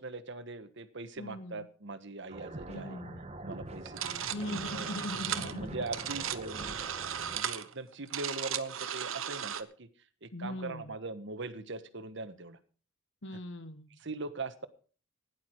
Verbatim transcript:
दुसऱ्याला याच्यामध्ये ते पैसे मागतात. हं. माझी आई आजारी आहे. तू मला पैसे दे. अ, म्हणजे अगदी अ, म्हणजे एकदम चीप लेव्हलवर जाऊन तर ते असंही म्हणतात, की "एक काम करा ना, हं. माझा मोबाईल रिचार्ज करून द्या ना तेवढा." हं. हं. अशी लोकं असतात.